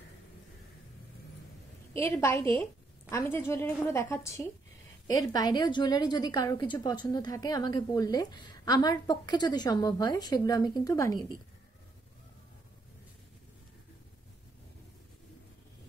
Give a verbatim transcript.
এর বাইরে আমি যে জুয়েলারিগুলো দেখাচ্ছি এর বাইরেও জুয়েলারি যদি কারোর কিছু পছন্দ থাকে আমাকে বললে আমার পক্ষে যদি সম্ভব হয় সেগুলো আমি কিন্তু বানিয়ে দিই।